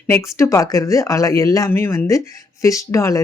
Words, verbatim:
next பார்க்குறது அல எல்லாமே வந்து ஃபிஷ் டாலர்